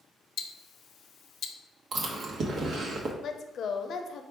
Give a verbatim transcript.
Let's go. Let's have